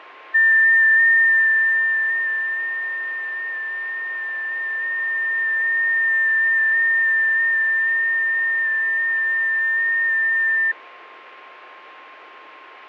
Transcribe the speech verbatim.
(no speech)